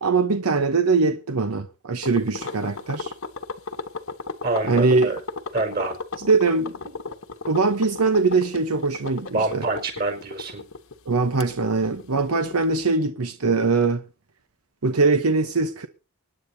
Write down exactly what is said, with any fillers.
Ama bir tane de de yetti bana. Aşırı güçlü karakter. Anladım. Hani ben daha. Dedim One Piece Man'de bir de şey çok hoşuma gitmişti. One Punch Man diyorsun. One Punch Man aynen. One Punch Man'de şey gitmişti. E, bu telekinesiz